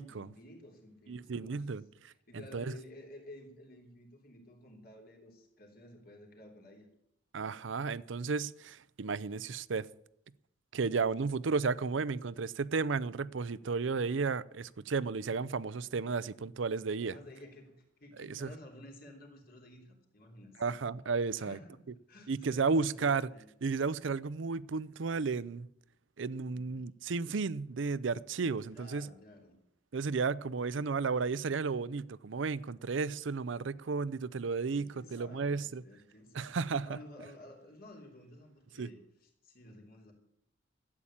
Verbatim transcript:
Infinito. Entonces, ajá, entonces, imagínese usted que ya en un futuro sea como, "Ve, me encontré este tema en un repositorio de I A, escuchémoslo y se hagan famosos temas así puntuales de I A". Eso, ajá, ah, exacto. Y que sea buscar, y que sea buscar algo muy puntual en, en un sinfín de, de archivos. Entonces, entonces sería como esa nueva labor, ahí estaría lo bonito, como ve, encontré esto en lo más recóndito, te lo dedico, te lo muestro. Sí.